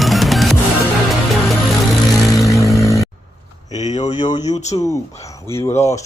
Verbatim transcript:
Hey, yo, yo, YouTube. We do it all.